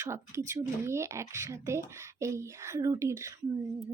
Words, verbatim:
সব কিছু নিয়ে একসাথে এই রুটির